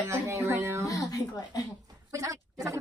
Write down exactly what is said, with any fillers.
Nothing right now. I quit.